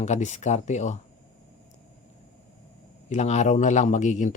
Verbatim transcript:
Ang kadiskarte oh. Ilang araw na lang magiging